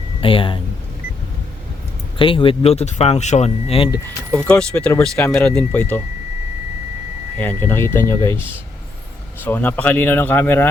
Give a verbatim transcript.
Ayan. Okay, with Bluetooth function. And of course, with reverse camera din po ito. Ayan, kung nakita nyo guys. So, napakalinaw ng camera.